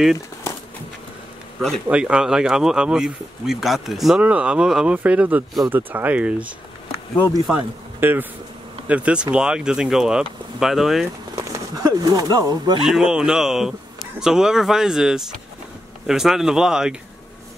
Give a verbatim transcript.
Dude. Brother. Like, uh, like I'm, a, I'm a, we've we've got this. No, no, no. I'm, a, I'm afraid of the of the tires. We'll be fine. If if this vlog doesn't go up, by the way, you won't know. But you won't know. So whoever finds this, if it's not in the vlog,